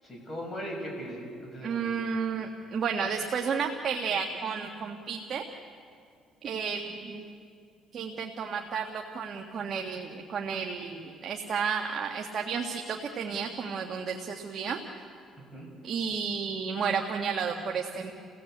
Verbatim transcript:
Mm, bueno, después de una pelea con, con Peter, eh, que intentó matarlo con, con el, con el esta, este avioncito que tenía, como de donde él se subía, uh-huh. y muere apuñalado por este